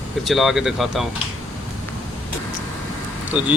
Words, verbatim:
फिर चला के दिखाता हूँ। तो जी